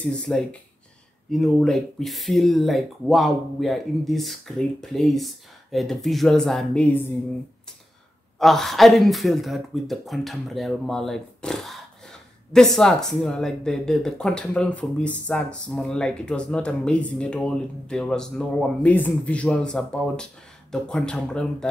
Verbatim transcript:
is like, you know, like we feel like, wow, we are in this great place. Uh, the visuals are amazing. Uh, I didn't feel that with the Quantum Realm. Like, pff, this sucks, you know, like the, the, the Quantum Realm for me sucks, man. Like, it was not amazing at all. There was no amazing visuals about the Quantum Realm that